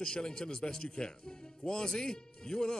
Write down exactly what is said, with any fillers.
Shellington as best you can. Quasi, you and